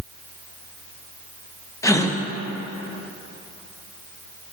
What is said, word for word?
(no speech)